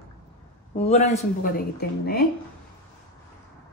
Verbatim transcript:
우울한 신부가 되기 때문에